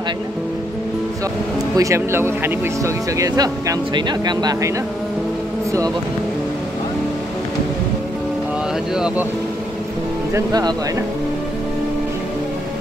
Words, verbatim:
होइन पैसा पनि लगभग खाने पैसा सकिसकेको छ, काम छैन, काम भएको छैन। सो अब हजुर अब हुन्छ नि त अब होइन।